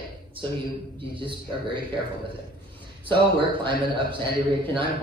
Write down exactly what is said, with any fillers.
So you, you just are very careful with it. So we're climbing up Sandy Ridge, and I'm